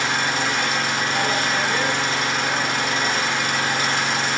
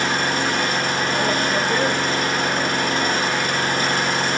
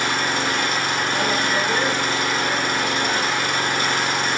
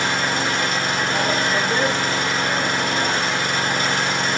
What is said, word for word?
(no speech)